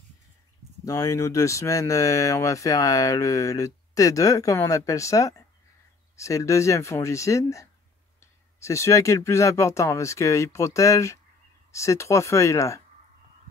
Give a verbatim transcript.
Dans une ou deux semaines, euh, on va faire euh, le, le T deux, comme on appelle ça. C'est le deuxième fongicide. C'est celui-là qui est le plus important parce qu'il protège ces trois feuilles-là.